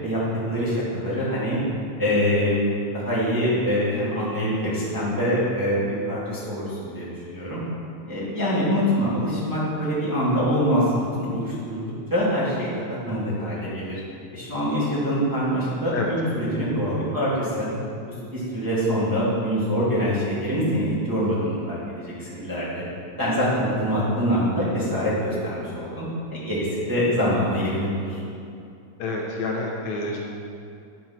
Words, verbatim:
Yaptıkları şakaları, hani, eee, daha iyi, eee, hem anlayabilirsin hem de, eee, bir parçası olursun diye düşünüyorum. Eee, yani, unutma, alışmak, böyle, bir anda olmaz. Rutin oluşturdukça her şey daha tanıdık hâle gelir. E, şu an yaşadığın karmaşa da Evet. uyum sürecinin doğal bir parçası. Bu s bir süre sonra bugün zor gelen şeylerin seni hiç yormadığını fark edeceksin ileride. Sen zaten adım attığın anda cesaret göstermiş oldun. E, gerisi de zamanla yerine bulur. Evet, yani, eee